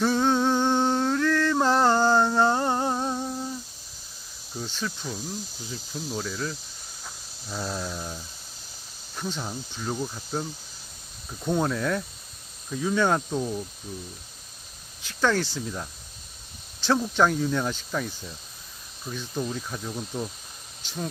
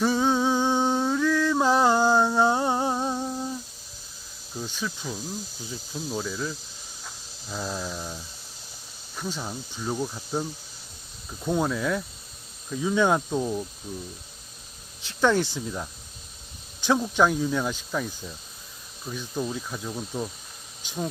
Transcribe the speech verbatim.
그리마나 그 슬픈 그 슬픈 노래를 아, 항상 부르고 갔던 그 공원에 그 유명한 또 그 식당이 있습니다. 청국장이 유명한 식당이 있어요. 거기서 또 우리 가족은 또